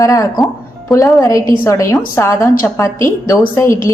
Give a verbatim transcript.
சூப்பராக இருக்கும். புலாவ் வெரைட்டிஸோடையும் சாதம், சப்பாத்தி, தோசை, இட்லி